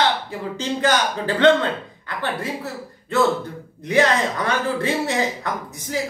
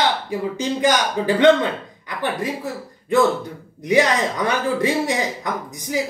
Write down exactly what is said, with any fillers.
जो टीम का जो डेवलपमेंट, आपका ड्रीम को जो लिया है, हमारा जो ड्रीम में है, हम जिसलिए